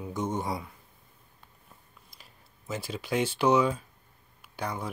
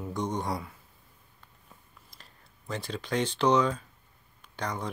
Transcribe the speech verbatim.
Google Home. Went to the Play Store, downloaded